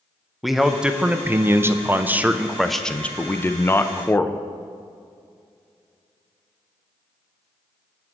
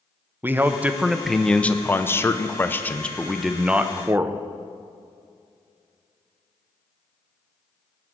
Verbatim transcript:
We held different opinions upon certain questions, but we did not quarrel.